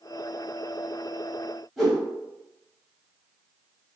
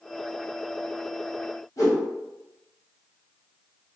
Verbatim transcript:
(no speech)